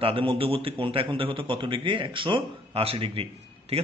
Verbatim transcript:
তাদের মধ্যবর্তী কোণটা এখন দেখো তো কত ডিগ্রি, একশো আশি ডিগ্রি। ঠিক আছে।